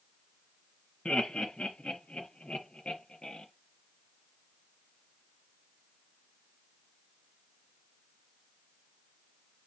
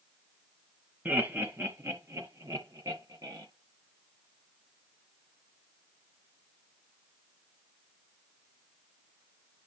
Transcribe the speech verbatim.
(no speech)